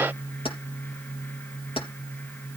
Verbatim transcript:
(no speech)